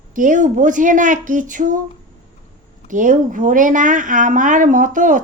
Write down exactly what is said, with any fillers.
কেউ বোঝে না কিছু, কেউ ঘোরে না আমার মতো